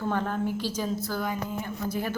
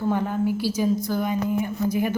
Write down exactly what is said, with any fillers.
तुम्हाला मी किचनचं आणि म्हणजे ह्या